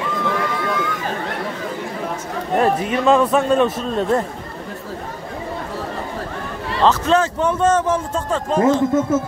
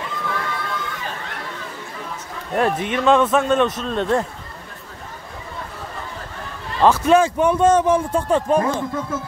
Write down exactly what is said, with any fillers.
Evet, yigirma kılsan da uşurlu de. Aktilak baldı, baldı, toktat, baldı.